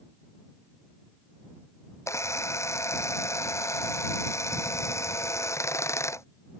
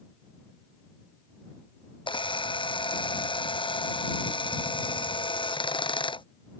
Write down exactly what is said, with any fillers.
(no speech)